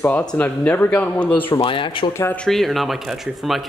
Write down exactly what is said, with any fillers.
spots, and I've never gotten one of those for my actual cat tree, or not my cat tree, for my cat